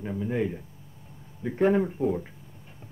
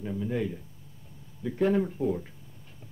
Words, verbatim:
naar beneden. De Kennemerpoort.